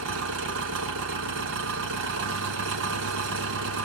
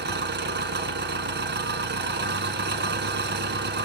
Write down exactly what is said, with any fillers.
(no speech)